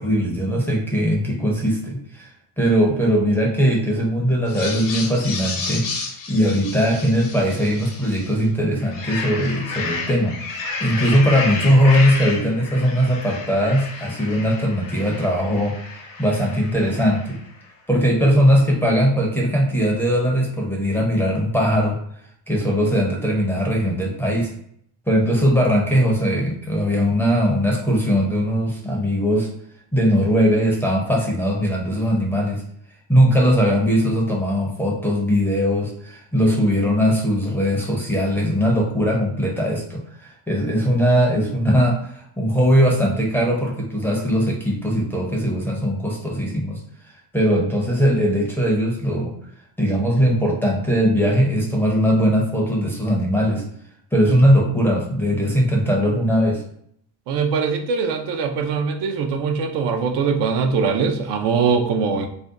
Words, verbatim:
horribles. Yo no sé qué, en qué consiste. Pero, pero mira que, que ese mundo de las aves es bien fascinante y ahorita aquí en el país hay unos proyectos interesantes sobre, sobre el tema. Incluso para muchos jóvenes que habitan estas zonas apartadas ha sido una alternativa de trabajo bastante interesante, porque hay personas que pagan cualquier cantidad de dólares por venir a mirar un pájaro que solo se da en determinada región del país. Por ejemplo, esos barranquejos, eh, había una, una excursión de unos amigos de Noruega y estaban fascinados mirando esos animales. Nunca los habían visto, se tomaban fotos, videos, los subieron a sus redes sociales, una locura completa esto. Es, es una, es una, un hobby bastante caro porque tú sabes que los equipos y todo que se usan son costosísimos. Pero entonces el, el hecho de ellos, lo, digamos, lo importante del viaje es tomar unas buenas fotos de estos animales. Pero es una locura, deberías intentarlo alguna vez. Pues me parece interesante, o sea, personalmente disfruto mucho de tomar fotos de cosas naturales, amo como